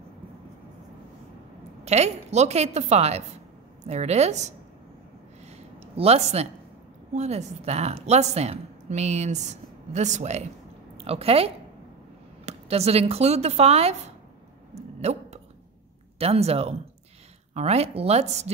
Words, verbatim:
Okay, locate the five. There it is. Less than. What is that? Less than means this way. Okay? Does it include the five? Nope. Dunzo. All right, let's do